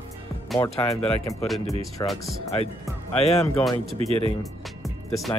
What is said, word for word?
more time that I can put into these trucks. I, I am going to be getting this